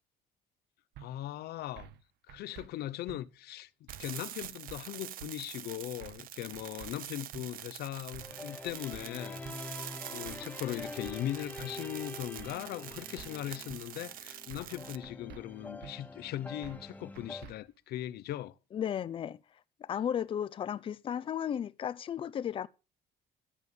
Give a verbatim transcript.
아, 그러셨구나. 저는 이렇게 남편분도 한국 분이시고, 이렇게 뭐 남편분 회사 일 때문에 그 체코로 이렇게 이민을 가신 건가라고 그렇게 생각을 했었는데, 남편분이 지금 그러면 시- 현지인 체코 분이시다 그 얘기죠? 네네. 아무래도 저랑 비슷한 상황이니까 친구들이랑